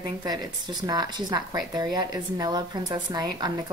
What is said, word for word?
think that it's just not, she's not quite there yet, is Nilla Princess Knight on Nickelodeon.